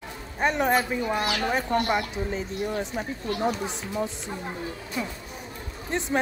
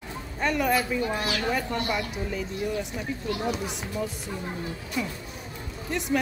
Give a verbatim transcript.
Hello everyone, welcome back to Lady O S. My people not be small scene. This